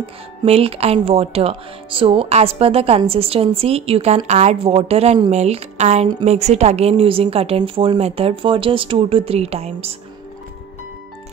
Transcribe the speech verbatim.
milk and water. So as per the consistency, you can add water and milk and mix it again using cut and fold method for just two to three times.